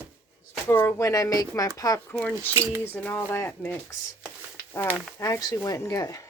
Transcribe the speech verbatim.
for when I make my popcorn cheese and all that mix. Uh, I actually went and got